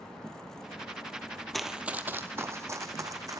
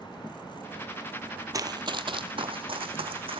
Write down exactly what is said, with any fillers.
(no speech)